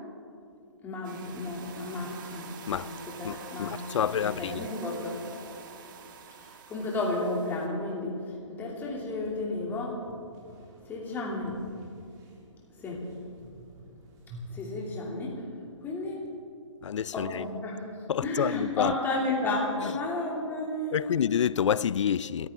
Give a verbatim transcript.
Ma, no, ma, ma, marzo, aprile, aprile. Comunque dopo il mio compleanno, quindi il terzo liceo tenevo sedici anni. Sì, sì, sedici anni, quindi... Adesso ne hai otto anni fa. otto anni fa. E quindi ti ho detto quasi dieci.